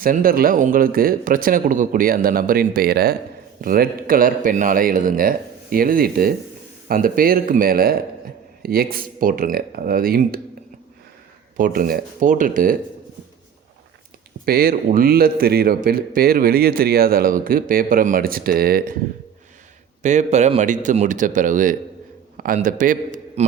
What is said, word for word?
சென்டரில் உங்களுக்கு பிரச்சனை கொடுக்கக்கூடிய அந்த நபரின் பெயரை ரெட் கலர் பெண்ணால் எழுதுங்க. எழுதிட்டு அந்த பேருக்கு மேலே எக்ஸ் போட்டுருங்க, அதாவது இன்ட் போட்டுருங்க. போட்டுட்டு பேர் உள்ளே தெரிகிற பேர் வெளியே தெரியாத அளவுக்கு பேப்பரை மடிச்சுட்டு பேப்பரை மடித்து முடித்த பிறகு அந்த பேப்